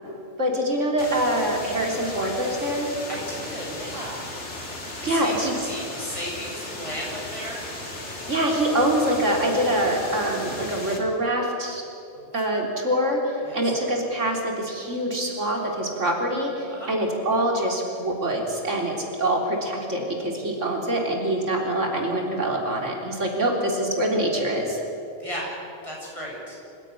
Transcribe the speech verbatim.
But did you know that uh, Harrison Ford lives there? Yeah, he, yeah, he owns like a. I did a um, like a river raft uh, tour, and it took us past like this huge swath of his property, and it's all just woods, and it's all protected because he owns it, and he's not gonna let anyone develop on it. He's like, nope, this is where the nature is. Yeah, that's great.